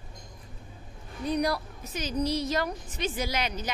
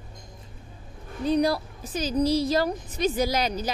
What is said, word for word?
Nino, Nyon, Switzerland.